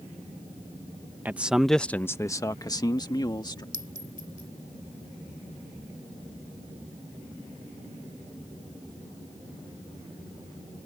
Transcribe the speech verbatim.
At some distance, they saw Kasim's mules.